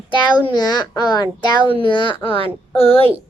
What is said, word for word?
เจ้าเนื้ออ่อนเจ้าเนื้ออ่อนเอ้ย